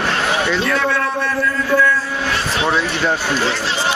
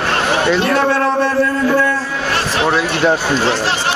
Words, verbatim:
El día veramente por el guitarra.